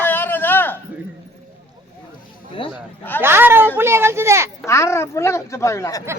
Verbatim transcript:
யார புள்ளிய கழிச்சது ஆற புள்ள கழிச்சு பாவீங்களா